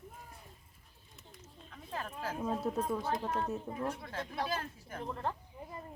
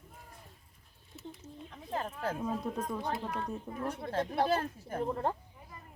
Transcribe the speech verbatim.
এবার দুটো তুলসী পাতা দিয়ে দেবো।